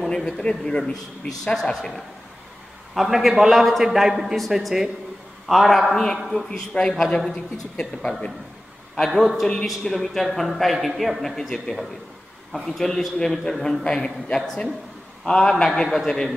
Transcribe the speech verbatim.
মনের ভেতরে দৃঢ় বিশ্বাস আসে না। আপনাকে বলা হয়েছে ডায়াবেটিস হয়েছে আর আপনি একটু ফিশ ফ্রাই ভাজাভুজি কিছু খেতে পারবেন না, আর রোজ চল্লিশ কিলোমিটার ঘন্টায় হেঁটে আপনাকে যেতে হবে। আপনি চল্লিশ কিলোমিটার ঘন্টায় হেঁটে যাচ্ছেন আর নাগের বাজারের